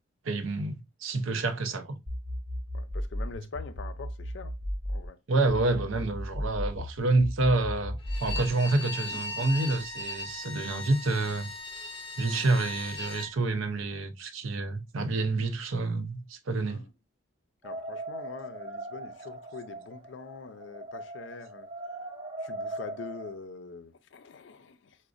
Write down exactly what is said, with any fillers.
paye, mmh, si peu cher que ça, quoi. Ouais, parce que même l'Espagne par rapport, c'est cher, hein, en vrai. Ouais, ouais, bah, même, heu, genre là, Barcelone, ça, heu, enfin, quand tu vas en fait, quand tu vas dans une grande ville, c'est ça devient vite, heu, vite cher les les restos et même les tout ce qui est, heu, Airbnb, tout ça, heu, c'est pas donné. Alors franchement, moi, heu, Lisbonne, j'ai toujours trouvé des bons plans, heu, pas chers, heu, tu bouffes à deux, heu